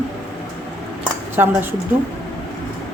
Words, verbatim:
চামড়া শুদ্ধ।